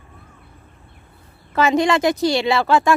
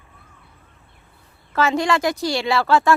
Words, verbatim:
ก่อนที่เราจะฉีดเราก็ต้อง